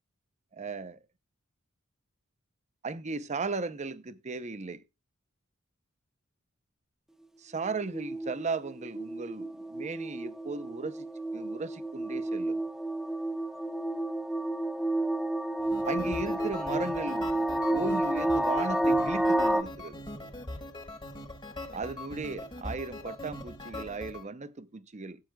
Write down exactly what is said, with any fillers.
அ அங்கே சாளரங்களுக்கு தேவையில்லை. சாரல்களின் சல்லாபங்கள் உங்கள் மேனியை எப்போதும் உரசிச் உரசிக் கொண்டே செல்லும். அங்கே இருக்கிற மரங்கள் ஓங்கி உயர்ந்து வானத்தை கிழித்துக் கொண்டிருக்கிறது. அதனூடே ஆயிரம் பட்டாம்பூச்சிகள், ஆயிரம் வண்ணத்து பூச்சிகள்